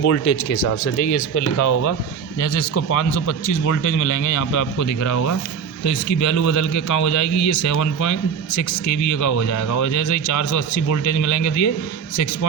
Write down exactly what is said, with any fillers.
Voltage के हिसाब से। देखिए इस पर लिखा होगा, जैसे इसको पाँच सौ पच्चीस वोल्टेज मिलेंगे, यहाँ पे आपको दिख रहा होगा, तो इसकी वैल्यू बदल के कहाँ हो जाएगी, ये सेवन पॉइंट सिक्स के वी का हो जाएगा। और जैसे ही चार सौ अस्सी वोल्टेज मिलेंगे तो ये सिक्स